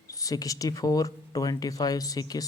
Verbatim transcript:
sixty four twenty five six